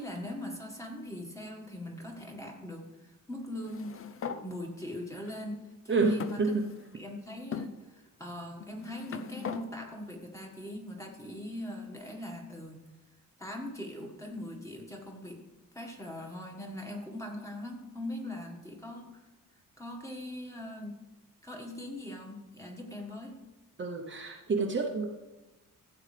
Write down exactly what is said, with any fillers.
Là nếu mà so sánh thì sale thì mình có thể đạt được mức lương mười triệu trở lên. Trong khi marketing thì em thấy uh, em thấy những cái mô tả công việc người ta chỉ người ta chỉ để là từ tám triệu tới mười triệu cho công việc fresher thôi, nên là em cũng băn khoăn lắm, không biết là chị có có cái uh, có ý kiến gì không? Dạ, giúp em với. Ừ, thì lần trước